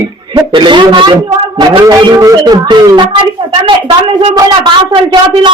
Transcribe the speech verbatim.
એટલે એ મારી વાત તમે તમે જો બોલા પાર્સલ ચોથી